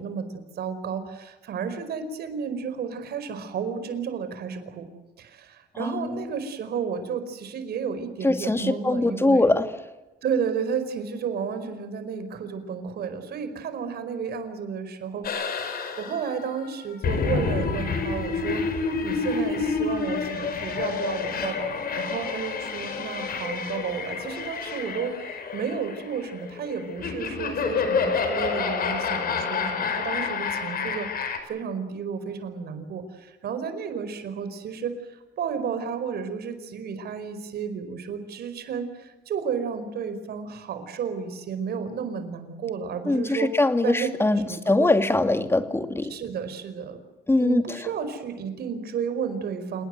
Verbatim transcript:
那么的糟糕，反而是在见面之后，他开始毫无征兆地开始哭。然后那个哦。时候我就其实也有一就是点点懵了，情绪绷不因为住了。对对对，他的情绪就完完全全在那一刻就崩溃了。所以看到他那个样子的时候，我后来当时就问了问他，我说：“你现在希望我什么时候要不要我抱抱你？”然后他就说：“那好，你抱抱我吧。”其实当时我都没有做什么，他也不是说非常地催着我一起来说什么，他当时的情绪就非常地低落，非常地难过。然后在那个时候，其实抱一抱他，或者说是给予他一些比如说支撑，就会让对方好受一些，没有那么难过了，而不嗯，是说就是这样的一个是在那个嗯，行为程度上的一个鼓励。是的是的，嗯，嗯嗯。不需要去一定追问对方。